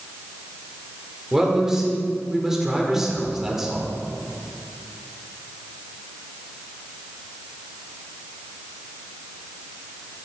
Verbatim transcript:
Well, Lucy, we must drive ourselves, that's all.